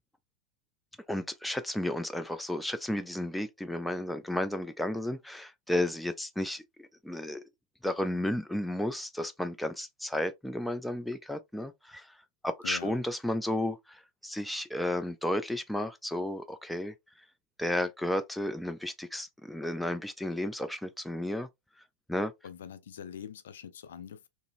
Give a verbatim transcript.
Und schätzen wir uns einfach so. Schätzen wir diesen Weg, den wir meinsam gemeinsam gegangen sind, der s jetzt nicht, äh, darin münden muss, dass man ganze Zeit 'n gemeinsamen Weg hat, ne? Aber Ja. schon, dass man so sich, ähm, deutlich macht, so: „Okay, der gehörte in 'nem wichtigst in in einem wichtigen Lebensabschnitt zu mir“, ne? Und wann hat dieser Lebensabschnitt so angef